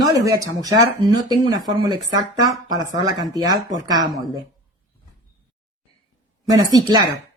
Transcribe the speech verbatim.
No les voy a chamullar, no tengo una fórmula exacta para saber la cantidad por cada molde. Bueno, sí, claro,